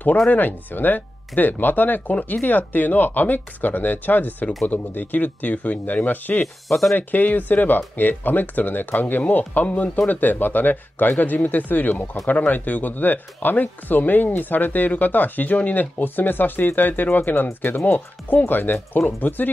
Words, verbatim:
取られないんですよね。で、またね、このイデアっていうのはアメックスからね、チャージすることもできるっていう風になりますし、またね、経由すれば、え、アメックスのね、還元も半分取れて、またね、外貨事務手数料もかからないということで、アメックスをメインにされている方は非常にね、お勧めさせていただいているわけなんですけども、今回ね、この物理